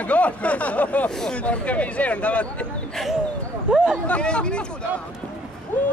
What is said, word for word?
Porca miseria, andava a te. Vieni giù da là.